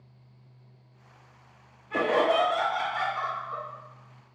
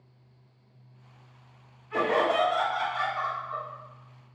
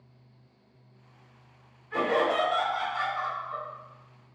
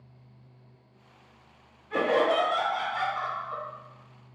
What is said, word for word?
(no speech)